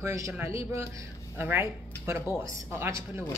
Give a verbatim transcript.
Aquarius, Gemini, Libra, all right? But a boss, an entrepreneur.